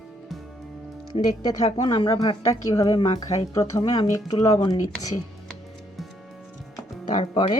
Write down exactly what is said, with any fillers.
দেখতে থাকুন আমরা ভাতটা কিভাবে মাখাই। প্রথমে আমি একটু লবণ নিচ্ছি, তারপরে